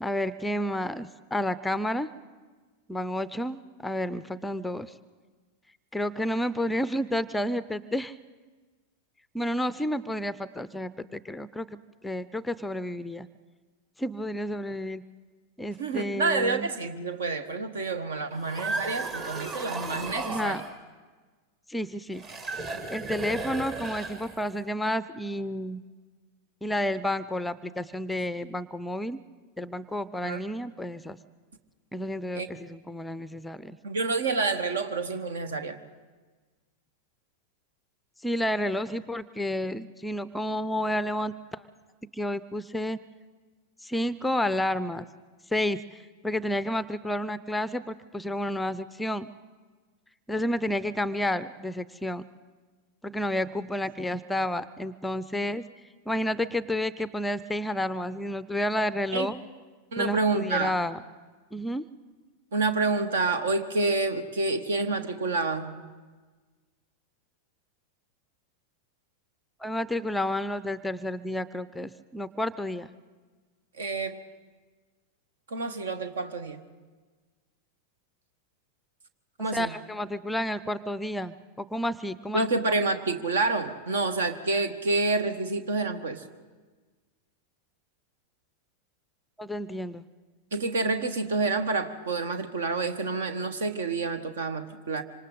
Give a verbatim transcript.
A ver, ¿qué más? A la cámara van ocho. A ver, me faltan dos. Creo que no me podría faltar ChatGPT. Bueno, no, sí me podría faltar ChatGPT, creo. Creo que, que- creo que sobreviviría. Sí podría sobrevivir. No, yo digo que Este, sí, sí se puede. Por eso te digo, como las más necesarias, como dices, las más necesarias. ajá, sí, sí, sí. El teléfono, como decimos, para hacer llamadas y, y la del banco, la aplicación de banco móvil, del banco para en Ajá. línea, pues esas. Esas siento yo que sí son Eh, como las necesarias. yo no dije la del reloj, pero sí es muy necesaria. Sí, la de reloj, sí, porque si no, ¿cómo me voy a levantar? Así que hoy puse cinco alarmas, seis, porque tenía que matricular una clase porque pusieron una nueva sección. Entonces me tenía que cambiar de sección porque no había cupo en la que ya estaba. Entonces, imagínate que tuve que poner seis alarmas. Si no tuviera la de reloj, Ey, no una las pregunta, pudiera. Ujú. una pregunta. Hoy, ¿qué, qué, quiénes matriculaban? Hoy matriculaban los del tercer día, creo que es. No, cuarto día. Eh, ¿cómo así los del cuarto día? O ¿Cómo sea, así? los que matriculan el cuarto día. ¿O cómo así? ¿Cómo Los así? que prematricularon. No, o sea, ¿qué, qué requisitos eran, pues? No te entiendo. Es que qué requisitos eran para poder matricular hoy. Es que no, me, no sé qué día me tocaba matricular.